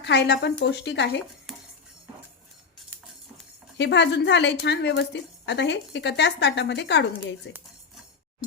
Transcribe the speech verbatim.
खायला पण पौष्टिक आहे। हे भाजून झालंय छान व्यवस्थित। आता हे एका त्याच ताटामध्ये काढून घ्यायचंय।